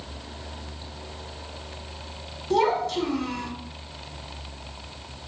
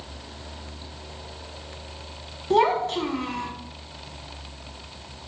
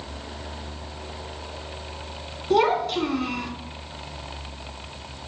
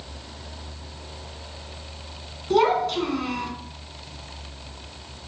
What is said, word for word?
Your turn.